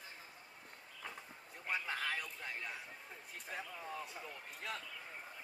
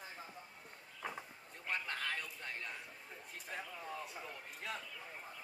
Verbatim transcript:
Trước mắt là hai ông này là xin phép ông đồ tí nhá.